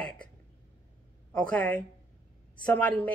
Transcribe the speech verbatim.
Okay? Somebody made